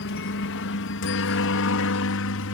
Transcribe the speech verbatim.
(no speech)